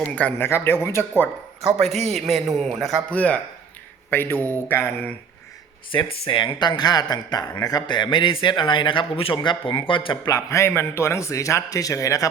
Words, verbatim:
ชมกันนะครับเดี๋ยวผมจะกดเข้าไปที่เมนูนะครับเพื่อไปดูการเซตแสงตั้งค่าต่างๆนะครับแต่ไม่ได้เซตอะไรนะครับคุณผู้ชมครับผมก็จะปรับให้มันตัวหนังสือชัดเฉยๆนะครับ